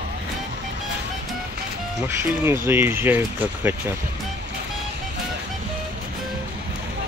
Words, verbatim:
Машины заезжают как хотят.